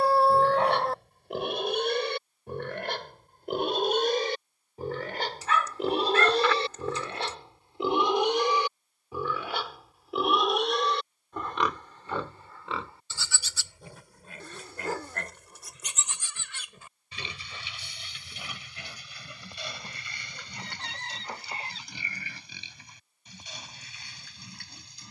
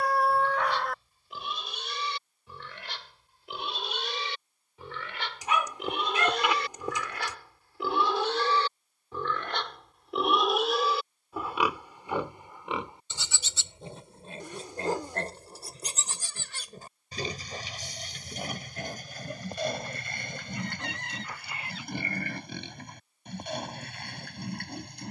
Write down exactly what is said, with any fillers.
(no speech)